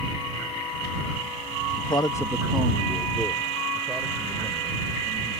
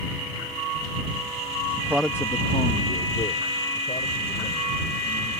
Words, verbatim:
products of the cone will good. The products of the